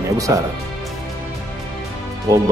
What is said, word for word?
يا ابو ساره والله